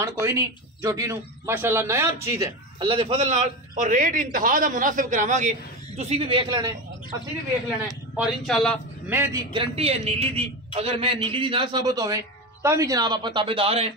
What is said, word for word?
कोई नहीं झोटी नूं माशाअल्लाह नायाब चीज़ है अल्लाह दे फजल नाल और रेट इंतहा दा मुनासिब करावांगे तुसी भी वेख लेना असीं भी वेख लेना और इंशाअल्लाह मैं दी गारंटी है नीली दी अगर मैं नीली दी ना साबित होवे तां भी जनाब आपां ताबेदार हैं